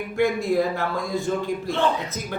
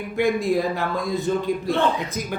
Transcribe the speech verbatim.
pendek namanya Zulkifli. Kecil